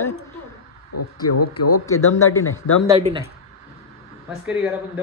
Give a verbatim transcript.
okay okay okay दम दाटी नाही दम दाटी नाही मस्करी करा पण